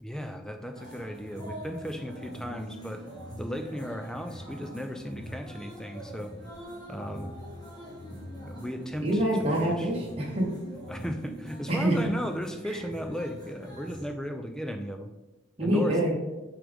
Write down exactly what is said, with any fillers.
Yeah, that that's a good idea. We've been fishing a few times, but the lake near our house, we just never seem to catch anything. So um, we You attempt guys to not have fish. fish? As far as I know, there's fish in that lake. Uh, we're just never able to get any of them. You And need nor is better.